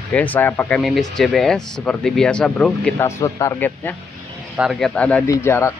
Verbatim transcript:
Oke, saya pakai Mimis C B S seperti biasa bro. Kita shoot targetnya. Target ada di jarak